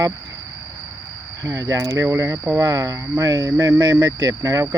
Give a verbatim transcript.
ครับอย่างเร็วเลยครับเพราะว่าไม่ไม่ไม่ไม่เก็บนะครับ